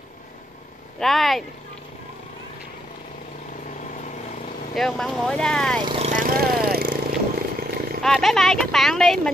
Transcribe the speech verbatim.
Rồi. Đường bằng mũi đây các bạn ơi. Rồi bye bye các bạn đi. Mình